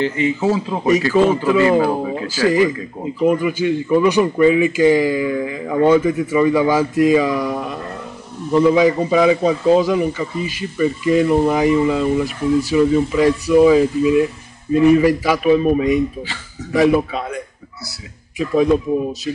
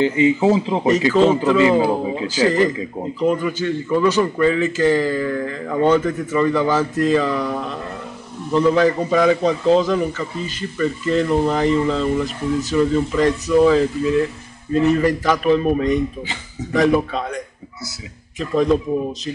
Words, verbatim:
E i contro, qualche I contro, contro dimmelo, perché c'è sì, qualche contro. I contro, i contro sono quelli che a volte ti trovi davanti a... quando vai a comprare qualcosa non capisci perché non hai una, una esposizione di un prezzo e ti viene, viene inventato al momento dal locale, sì. Che poi dopo si